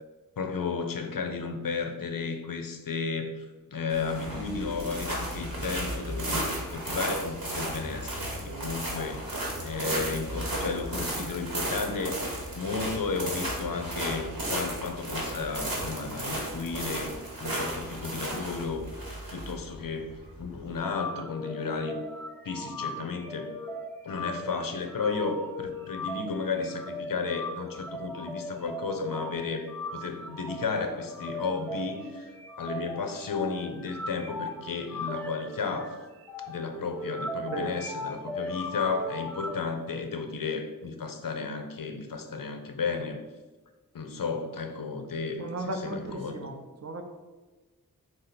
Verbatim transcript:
proprio cercare di non perdere queste, ehm, abitudini o avere anche il tempo da poter coltivare un po' il benessere, perché comunque, ehm, il cons cioè lo considero importante molto e ho visto anche quan quanto possa, insomma, influire un certo tipo di lavoro piuttosto che un un altro con degli orari fissi. Certamente non è facile, però io pre prediligo magari sacrificare da un certo punto di vista qualcosa, ma avere poter dedicare a questi hobby, alle mie passioni del tempo, perché la qualità della propria del proprio benessere, della propria vita è importante e devo dire mi fa stare anche mi fa stare anche bene. Non so, ecco, te Sono se sei d'accordo. d'accordissimo, sono d'ac